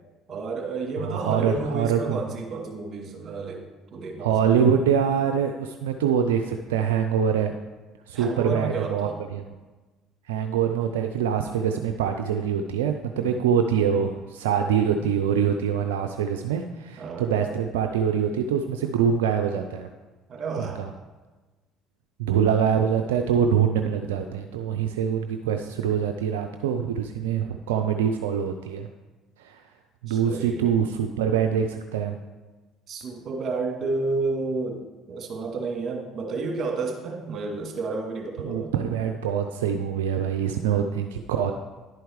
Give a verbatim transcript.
और अ, ये बता हॉरर हॉलीवुड मूवीज हॉरर में कौन सी कौन सी मूवीज लाइक तू देखना पसंद करेगा? हॉलीवुड यार, उसमें तो वो देख सकता है, हैंगओवर है, सुपर हैंगओवर में बैड क्या है, होता बहुत है? बढ़िया। हैंगओवर में होता है कि लास वेगस में पार्टी चल रही होती है, मतलब एक वो होती है, वो शादी होती हो रही होती है वहाँ लास वेगस में। तो हाँ। बैचलर पार्टी हो रही होती है, तो उसमें से ग्रुप गायब हो जाता है अरे वाह। उनका, दूल्हा गायब हो जाता है, तो वो ढूंढने में लग जाते हैं, तो वहीं से उनकी क्वेस्ट शुरू हो जाती है रात को, फिर उसी में कॉमेडी फॉलो होती है। दूसरी सही तू है। सुपर बैड देख सकता है। सुपर बैड सुना तो नहीं है, बताइए क्या होता है इसमें, मुझे इसके बारे में भी नहीं पता था। सुपर बैड बहुत सही मूवी है भाई, इसमें होते हैं कि